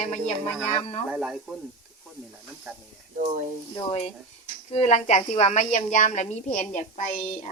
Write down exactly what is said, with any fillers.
มาเยี่ยมมายามเนาะหลายๆคนทุกคนนี่แหละน้ำกันนี่โดยโดยคือหลังจากที่ว่ามาเยี่ยมยามแล้วมีแผนอยากไป